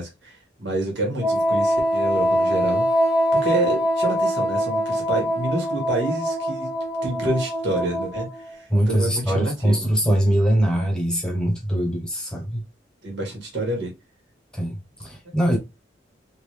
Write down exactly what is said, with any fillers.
Mas eu quero muito conhecer a Europa no geral, porque chama atenção, né? São aqueles pa- minúsculos países que têm grande história, né? Então Muitas é muito histórias, chamativo. construções milenares, isso é muito doido isso, sabe? Tem bastante história ali. Tem. Não,